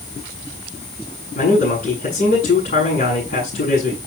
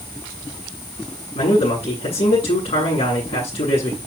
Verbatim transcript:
Manu Lamaki had seen the two Tarmangani pass two days